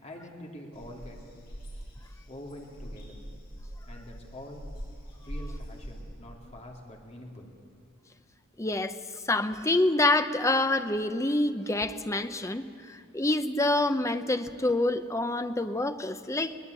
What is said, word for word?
Identity all get woven together, and that's all real fashion, not fast but meaningful. Yes, something that uh, really gets mentioned is the mental toll on the workers. Like